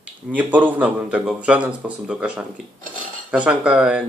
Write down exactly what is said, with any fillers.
Nie porównałbym tego w żaden sposób do kaszanki. Kaszanka